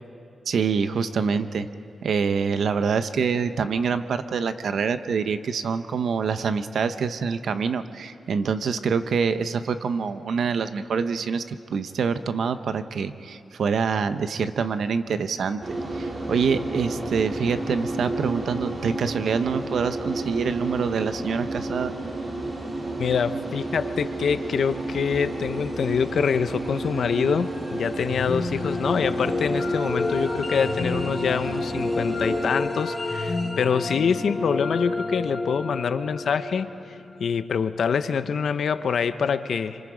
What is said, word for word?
Sí, justamente. Eh, la verdad es que también gran parte de la carrera te diría que son como las amistades que haces en el camino. Entonces creo que esa fue como una de las mejores decisiones que pudiste haber tomado para que fuera de cierta manera interesante. Oye, este, fíjate, me estaba preguntando, ¿de casualidad no me podrás conseguir el número de la señora casada? Mira, fíjate que creo que tengo entendido que regresó con su marido, ya tenía dos hijos, ¿no? Y aparte en este momento yo creo que debe tener unos ya unos cincuenta y tantos, pero sí, sin problema yo creo que le puedo mandar un mensaje y preguntarle si no tiene una amiga por ahí para que